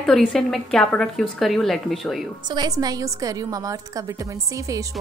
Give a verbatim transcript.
तो रिसेंट में क्या प्रोडक्ट यूज कर रही हूँ, let me show you. So guys, मैं यूज कर रही हूँ मामा अर्थ का विटामिन सी फेस